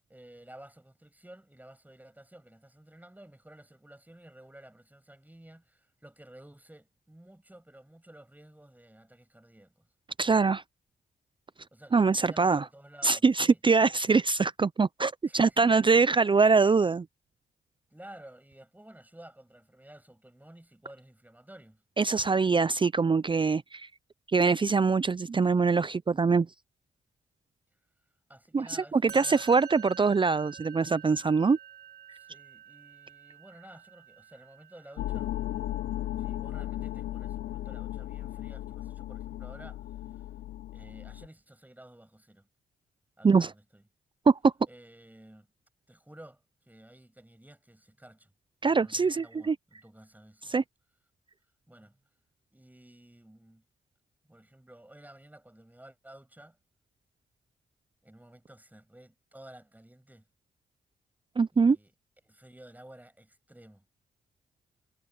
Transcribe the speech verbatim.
eh, la vasoconstricción y la vasodilatación que la estás entrenando, y mejora la circulación y regula la presión sanguínea, lo que reduce mucho, pero mucho los riesgos de ataques cardíacos. Claro. O sea, no, muy zarpada. Sí, sí, te iba a decir eso, es como, ya está, no te deja lugar a duda. Claro, y después, bueno, ayuda contra enfermedades autoinmunes y cuadros inflamatorios. Eso sabía, sí, como que, que beneficia mucho el sistema inmunológico también. Así que, nada, como que te hace fuerte por todos lados, si te pones a pensar, ¿no? Sí, y bueno, nada, yo creo que, o sea, en el momento de la ducha, si vos realmente te pones un momento de la ducha bien fría, yo, yo por ejemplo ahora, eh, ayer hizo seis grados bajo cero. Acá no. Donde estoy. eh, te juro que hay cañerías que se escarchan. Claro, sí, sí, sí. En tu casa, ¿ves? Sí. Bueno, y por ejemplo, hoy en la mañana cuando me daba la ducha, en un momento cerré toda la caliente. Uh-huh. Y el frío del agua era extremo.